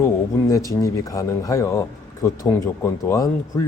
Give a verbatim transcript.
오 분 내 진입이 가능하여 교통 조건 또한 훌륭합니다.